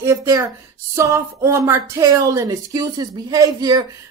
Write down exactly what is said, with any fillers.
if they're soft on Martell and excuse his behavior,